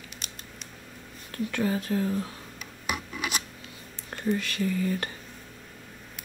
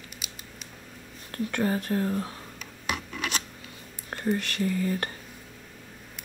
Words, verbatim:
to try to appreciate